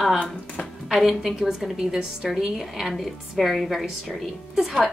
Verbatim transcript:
Um, I didn't think it was going to be this sturdy, and it's very, very sturdy. This is how it